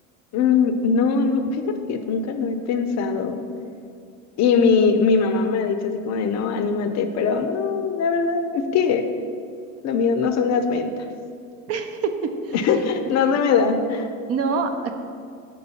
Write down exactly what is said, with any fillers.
Mm, no, no, fíjate que nunca lo he pensado. Y mi, mi mamá me ha dicho así como de, no, anímate, pero no, la verdad es que lo mío no son las ventas. No se me da. No,